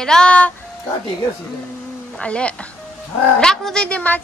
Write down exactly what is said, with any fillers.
र काटेको सिधै अहिले राख्नु चाहिँ त्यो माथि